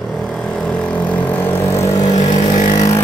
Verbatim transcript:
(no speech)